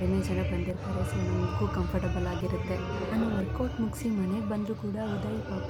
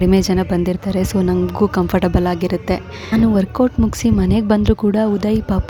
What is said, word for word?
ಕಡಿಮೆ ಜನ ಬಂದಿರ್ತಾರೆ, ಸೊ ನನಗೂ ಕಂಫರ್ಟಬಲ್ ಆಗಿರುತ್ತೆ. ನಾನು ವರ್ಕೌಟ್ ಮುಗಿಸಿ ಮನೆಗೆ ಬಂದರೂ ಕೂಡ ಉದಯ್ ಪಾಪ